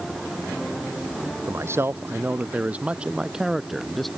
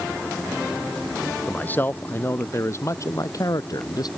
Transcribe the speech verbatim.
For myself, I know that there is much in my character, this